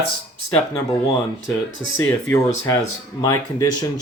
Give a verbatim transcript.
That's step number one to, to see if yours has my condition.